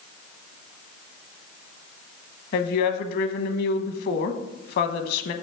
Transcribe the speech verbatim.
Have you ever driven a mule before, Father De Smet?